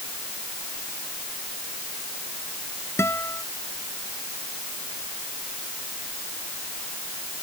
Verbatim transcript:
(no speech)